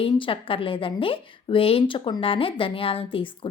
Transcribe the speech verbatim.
వేయించక్కర్లేదండి. వేయించకుండానే ధనియాలను తీసుకుని